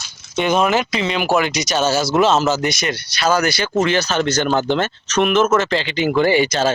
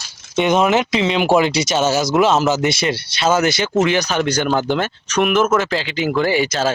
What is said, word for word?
এই ধরনের প্রিমিয়াম কোয়ালিটির চারা গাছগুলো আমরা দেশের সারা দেশে কুরিয়ার সার্ভিসের মাধ্যমে সুন্দর করে প্যাকেটিং করে এই চারা